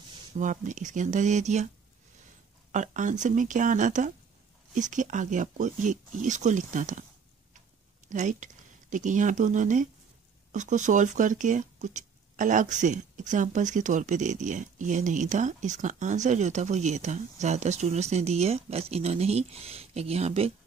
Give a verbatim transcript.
वो आपने इसके अंदर दे दिया। और आंसर में क्या आना था, इसके आगे आपको ये इसको लिखना था, राइट। लेकिन यहाँ पे उन्होंने उसको सॉल्व करके कुछ अलग से एग्जांपल्स के तौर पे दे दिया है। ये नहीं था, इसका आंसर जो था वो ये था। ज़्यादातर स्टूडेंट्स ने दिया है, बस इन्होंने ही एक यहाँ पे